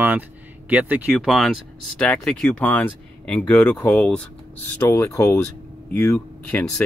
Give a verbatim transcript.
month, get the coupons, stack the coupons, and go to Kohl's, Stole at Kohl's. You can save.